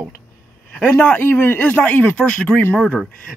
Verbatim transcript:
And not even, it's not even first degree murder.